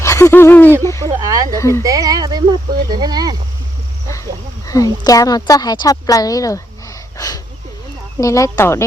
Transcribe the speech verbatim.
cha nó cho hai chắp lấy rồi đi lấy tổ đi